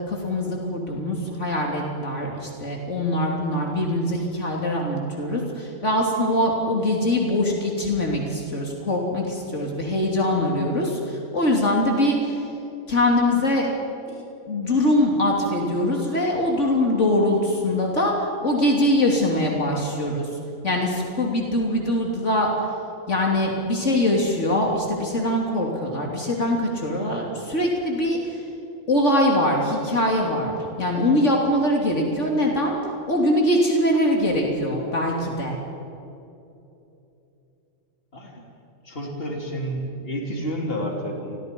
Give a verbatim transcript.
kafamızda kurduğumuz hayaletler, işte onlar bunlar, birbirimize hikayeler anlatıyoruz. Ve aslında o, o geceyi boş geçirmemek istiyoruz, korkmak istiyoruz ve heyecan arıyoruz. O yüzden de bir kendimize durum atfediyoruz ve o durum doğrultusunda da o geceyi yaşamaya başlıyoruz. Yani Scooby-Dooby-Doo'da yani bir şey yaşıyor, işte bir şeyden korkuyorlar, bir şeyden kaçıyorlar. Sürekli bir olay var, hikaye var. Yani onu yapmaları gerekiyor. Neden? O günü geçirmeleri gerekiyor belki de. Aynen. Çocuklar için eğitici yönü de var tabii.